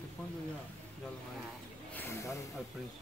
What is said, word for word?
Quando ia já lá, mandaram al principio.